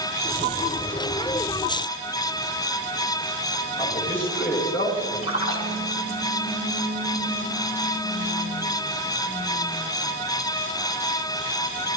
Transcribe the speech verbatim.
The history itself.